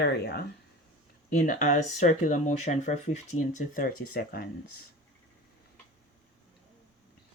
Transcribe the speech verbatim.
area in a circular motion for fifteen to thirty seconds.